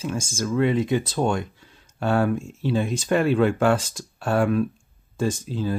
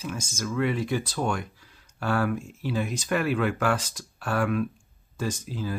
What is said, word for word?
think this is a really good toy. Um, you know, he's fairly robust. Um, there's, you know,